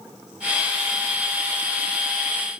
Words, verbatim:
(no speech)